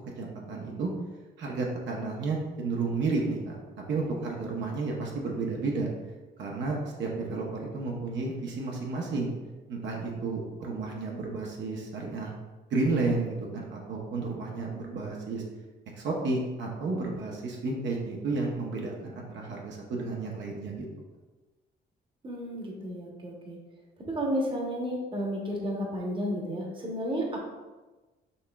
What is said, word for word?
Kecepatan itu harga tekanannya cenderung mirip nih Kak, tapi untuk harga rumahnya ya pasti berbeda-beda. Karena setiap developer itu mempunyai visi masing-masing, entah itu rumahnya berbasis syariah Greenland gitu kan, ataupun rumahnya berbasis eksotik atau berbasis vintage, itu yang membedakan antara harga satu dengan yang lainnya gitu. Hmm gitu ya, oke oke. Tapi kalau misalnya nih, eee, mikir jangka panjang gitu ya, sebenarnya